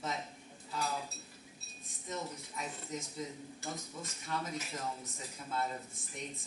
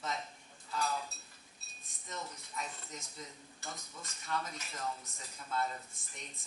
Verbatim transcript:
But um, still, I, there's been most most comedy films that come out of the States